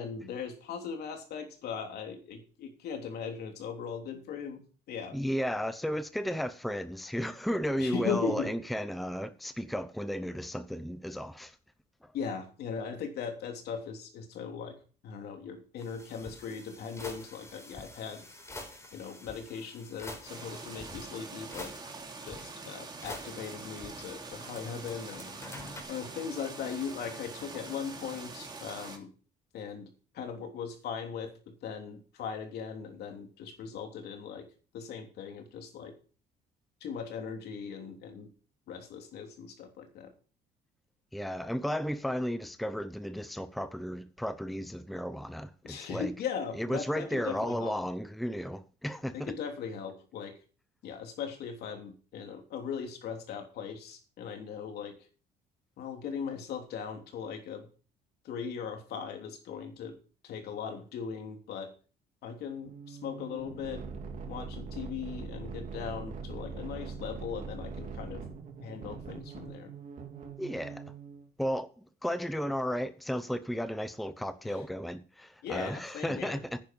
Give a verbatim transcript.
And there's positive aspects, but I, I, I can't imagine it's overall good for him. Yeah. Yeah, so it's good to have friends who, who know you well and can uh, speak up when they notice something is off. Yeah, you know, I think that that stuff is is sort of like, I don't know, your inner chemistry dependent. Like, uh, yeah, I've had, you know, medications that are supposed to make you sleepy, but just uh, activated me to, to high heaven and uh, things like that. You like I took at one point, um, and kind of was fine with, but then tried again, and then just resulted in like the same thing of just like too much energy and and restlessness and stuff like that. Yeah, I'm glad we finally discovered the medicinal property, properties of marijuana. It's like Yeah, it was that right that could there all definitely help. along. Who knew? It could definitely help. Like, yeah, especially if I'm in a, a really stressed out place and I know, like, well, getting myself down to like a three or a five is going to take a lot of doing, but I can smoke a little bit, watch some T V, and get down to like a nice level, and then I can kind of handle things from there. Yeah. Well, glad you're doing all right. Sounds like we got a nice little cocktail going. Uh, Yeah, same here.